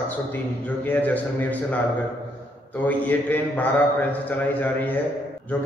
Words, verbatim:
सात सौ तीन जो कि है जैसलमेर से लालगढ़। तो ये ट्रेन बारह अप्रैल से चलाई जा रही है, जो